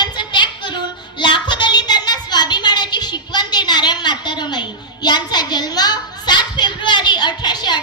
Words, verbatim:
त्याग करून लाखो दलितांना स्वाभिमानाची शिकवण देणाऱ्या मातरमाई यांचा जन्म सात फेब्रुवारी अठराशे